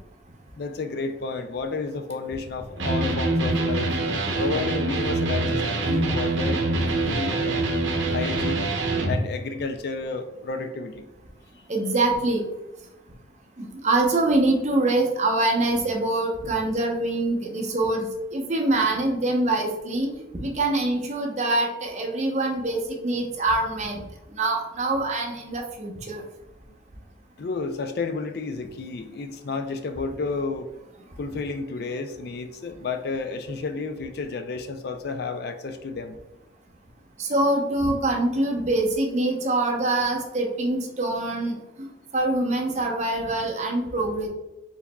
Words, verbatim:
That's a great point. Water is the foundation of all forms of life, providing universal access to clean water, drinking, hygiene, and agriculture productivity. Exactly. Also, we need to raise awareness about conserving resources. If we manage them wisely, we can ensure that everyone's basic needs are met now, now and in the future. True, sustainability is a key. It's not just about uh, fulfilling today's needs, but uh, essentially future generations also have access to them. So, to conclude, basic needs are the stepping stone for human survival and progress.